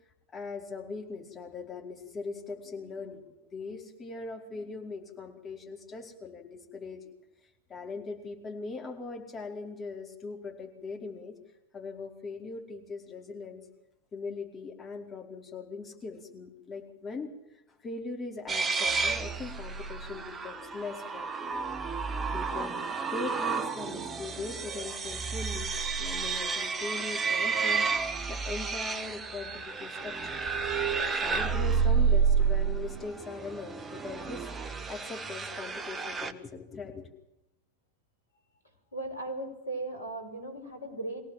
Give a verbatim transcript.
as a weakness rather than necessary steps in learning. This fear of failure makes competition stressful and discouraging. Talented people may avoid challenges to protect their image. However, failure teaches resilience, humility, and problem solving skills. M- Like when failure is accepted, I think competition becomes less frightening. People take risks and explore their potential fully, normalizing failure can change the entire competitive structure. Character is strongest when mistakes are allowed. Without this acceptance, competition remains a threat. Well, I would say, uh, you know, we had a great